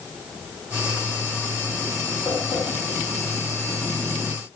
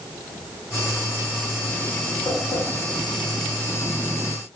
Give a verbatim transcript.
(no speech)